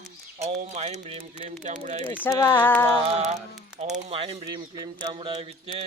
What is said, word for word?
ओम ऐं ह्रीं क्लीं चामुण्डाय विच्चे स्वाहा। ओम ऐं ह्रीं क्लीं चामुण्डाय विच्चे